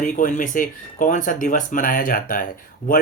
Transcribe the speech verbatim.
को इनमें से कौन सा दिवस मनाया जाता है? वर्ल्ड